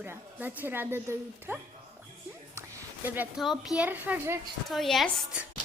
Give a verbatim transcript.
Dobra, dacie radę do jutra? Dobra, to pierwsza rzecz to jest